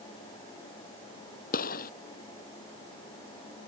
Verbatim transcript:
(no speech)